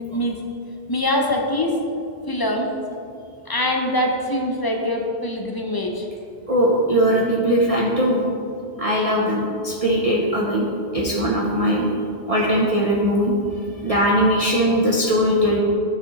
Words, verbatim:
Mi- Miyazaki's films, and that seems like a pilgrimage. Oh, you're a Ghibli fan too. I love them. Spirited Away. It's one of my all-time favorite movie. The animation, the storytelling.